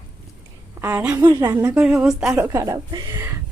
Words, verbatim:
আর আমার রান্না করার অবস্থা আরও খারাপ।